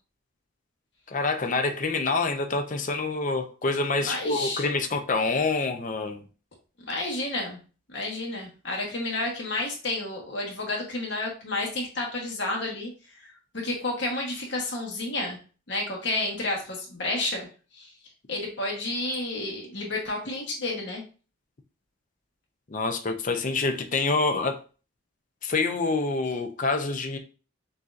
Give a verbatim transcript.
Caraca, na área criminal ainda eu tava pensando coisa mais tipo Mas, crimes contra a honra. imagina, imagina. A área criminal é a que mais tem, o, o advogado criminal é o que mais tem que estar atualizado ali, porque qualquer modificaçãozinha, né, qualquer, entre aspas, brecha, ele pode libertar o cliente dele, né? Nossa, pior que faz sentido. Que tem o, a- foi o caso de